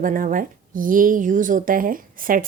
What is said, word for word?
बना हुआ है। ये यूज़ होता है सेट